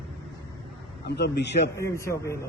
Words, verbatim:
आमचो bishop bishop येयलो